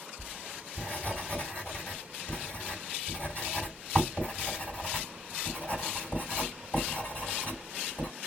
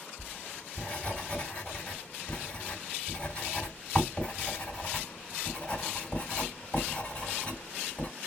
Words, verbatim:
(no speech)